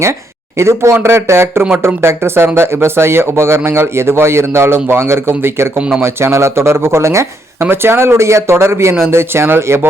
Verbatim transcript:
இது போன்ற டிராக்டர் மற்றும் டிராக்டர் சார்ந்த விவசாய உபகரணங்கள் எதுவாக இருந்தாலும் வாங்கறக்கும் விற்கிறக்கும் நம்ம சேனலை தொடர்பு கொள்ளுங்க. நம்ம சேனலுடைய தொடர்பு எண் வந்து சேனல் எபோ